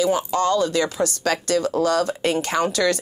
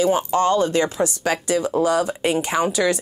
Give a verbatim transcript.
They want all of their prospective love encounters